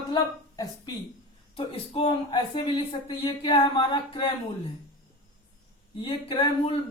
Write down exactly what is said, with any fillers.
मतलब एसपी, तो इसको हम ऐसे भी लिख सकते हैं, ये क्या है हमारा क्रय मूल्य है, ये क्रय मूल्य